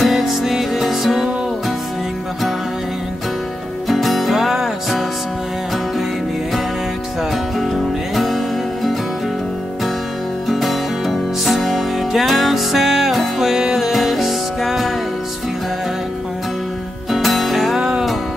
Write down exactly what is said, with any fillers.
Let's leave this whole thing behind. Buy us some lamb, baby, act like we own it. Somewhere down south where the skies feel like home.